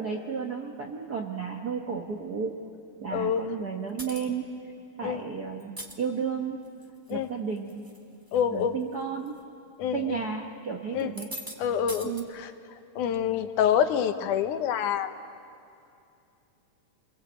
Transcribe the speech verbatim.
Ngày xưa nó vẫn còn là hơi cổ hủ, là con Ừ. người lớn lên Ừ. phải, ờ, yêu đương, lập gia Ừm. đình, Ừ, rồi ừ. sinh con, Ừm, xây ừm. nhà, kiểu thế, Ừm. kiểu thế. Ừ, ừ, ừ. Ừm. Ừm, tớ thì thấy là